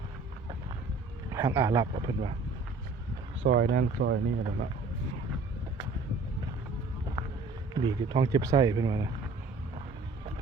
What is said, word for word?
ทางอาหรับเพิ่นว่าซอยนั่นซอยนี่แล้วเนาะดีที่ท้องเจ็บไส้เพิ่นว่านะ